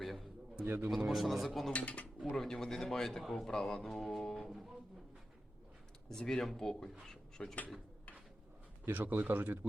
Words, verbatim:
Я думаю... Тому що на законному уровні вони не мають такого права, ну... Звірям похуй, що, що чути. І що коли кажуть відпустити?